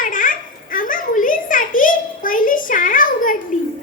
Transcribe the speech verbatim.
आम्हा मुलींसाठी पहिली शाळा उघडली.